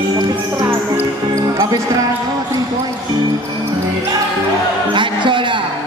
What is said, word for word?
Capistrano. Capistrano, three points. Anchola.